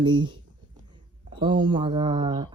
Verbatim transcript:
Oh my God.